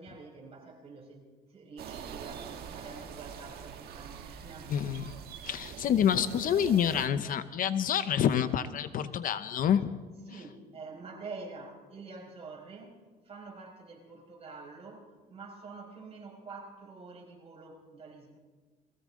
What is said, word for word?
che in base a quello se riesci a mm. Senti, ma scusami l'ignoranza, le Azzorre fanno parte del Portogallo? Sì, eh, Madeira e le Azzorre fanno parte del Portogallo, ma sono più o meno quattro ore di volo da Lisbona.